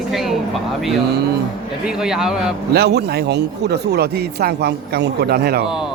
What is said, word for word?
แข้งขวาพี่แต่พี่เขายาวนะครับแล้วอาวุธไหนของคู่ต่อสู้เราที่สร้างความกังวลกดดันให้เรา